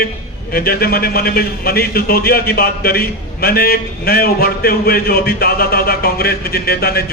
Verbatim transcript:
जैसे मैंने मनीष सिसोदिया की बात करी, मैंने एक नए उभरते हुए जो अभी ताज़ा ताज़ा कांग्रेस में जिन नेता ने